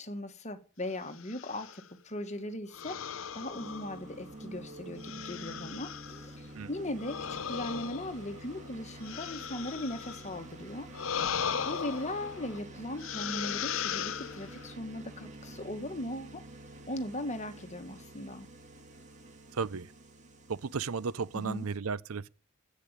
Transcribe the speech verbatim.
Açılması veya büyük altyapı projeleri ise daha uzun vadede etki gösteriyor gibi geliyor bana. Hı. Yine de küçük düzenlemeler bile günlük ulaşımda insanlara bir nefes aldırıyor. Bu verilerle yapılan planlamaların şehirdeki trafik sorununa da katkısı olur mu? Onu da merak ediyorum aslında. Tabii. Toplu taşımada Hı toplanan hı. veriler trafik